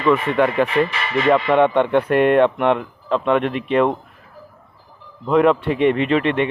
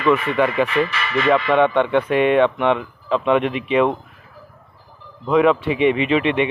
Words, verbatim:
করছি তার কাছে। যদি আপনারা তার কাছে আপনার আপনারা যদি কেউ ভৈরব থেকে ভিডিওটি দেখে